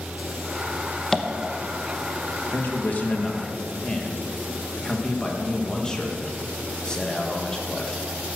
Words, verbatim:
Turn to Wisdom of nine, and, accompanied by only one servant, set out on his quest.